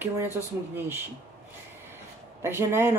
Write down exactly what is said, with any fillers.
o něco smutnější. Takže nejenom